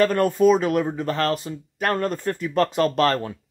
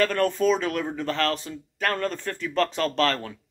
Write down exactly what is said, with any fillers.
seven oh four delivered to the house, and down another fifty bucks, I'll buy one.